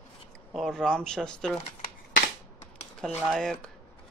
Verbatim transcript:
और राम शस्त्र खलनायक